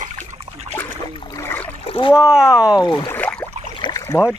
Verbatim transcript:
wow बहुत